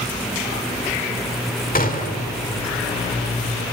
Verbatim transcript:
(no speech)